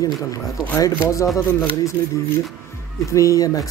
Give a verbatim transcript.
ये निकल रहा है। तो हाइट बहुत ज़्यादा तो लग रही इसमें दी हुई है, इतनी ही है मैक्स